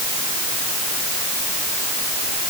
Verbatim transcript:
(no speech)